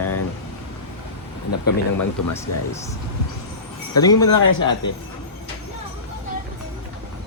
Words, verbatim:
And hanap kami ng Mang Tomas, guys. Tanungin mo na kaya sa ate.